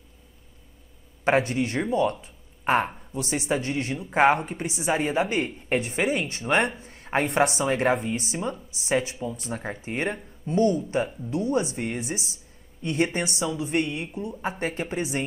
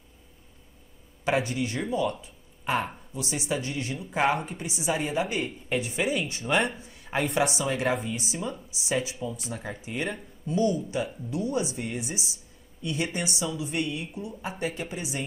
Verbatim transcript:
Para dirigir moto. A. Você está dirigindo o carro que precisaria da B. É diferente, não é? A infração é gravíssima, sete pontos na carteira, multa duas vezes e retenção do veículo até que apresente